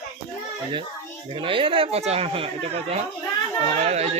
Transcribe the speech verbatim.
এই যে দেখেন এই রে পচা এটা পচা এই যে